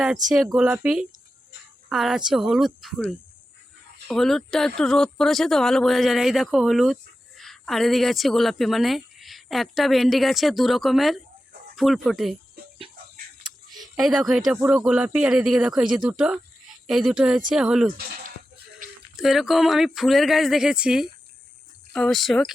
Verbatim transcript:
আছে গোলাপি আর আছে হলুদ ফুল। হলুদটা একটু রোদ পড়েছে তো ভালো বোঝা যায় না। এই দেখো হলুদ, আর এদিকে আছে গোলাপি, মানে একটা ভেন্ডি গাছে দু রকমের ফুল ফোটে। এই দেখো এটা পুরো গোলাপি, আর এদিকে দেখো এই যে দুটো, এই দুটো হচ্ছে হলুদ। তো এরকম আমি ফুলের গাছ দেখেছি অবশ্য।